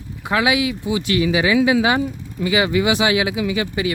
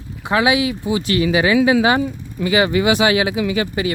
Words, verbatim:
களை பூச்சி இந்த ரெண்டும் தான் மிக விவசாயிகளுக்கு மிகப்பெரிய